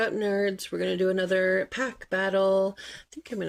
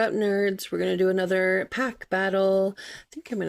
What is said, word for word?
Nerds, we're gonna do another pack battle. I think I'm